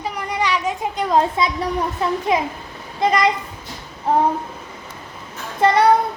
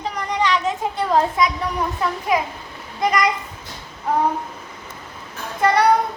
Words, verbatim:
તો મને લાગે છે કે વરસાદનો મોસમ છે. તો ગાઈસ ચલો